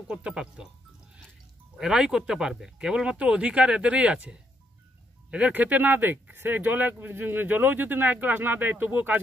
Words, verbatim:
করতে পারত, এরাই করতে পারবে, কেবলমাত্র অধিকার এদেরই আছে। এদের খেতে না দেখ, সে জলে জলেও যদি না এক গ্লাস না দেয় তবুও কাজ